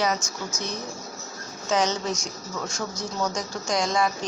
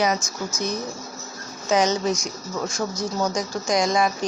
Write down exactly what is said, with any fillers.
পেঁয়াজ কুচি, তেল বেশি, সবজির মধ্যে একটু তেল আর